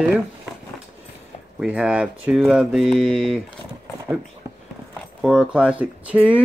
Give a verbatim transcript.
We have two of the oops, Horror Classic two.